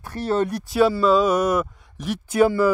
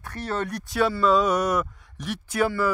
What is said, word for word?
batterie euh, lithium, euh, lithium